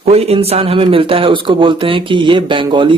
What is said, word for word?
कोई इंसान हमें मिलता है, उसको बोलते हैं कि ये बंगाली